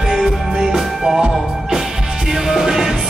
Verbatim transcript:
made me fall. Shivering